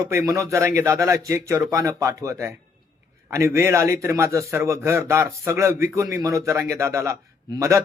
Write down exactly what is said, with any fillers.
रुपये मनोज जरांगे दादाला चेकच्या रूपानं पाठवत आहे आणि वेळ आली तर माझं सर्व घरदार सगळं विकून मी मनोज जरांगे दादाला मदत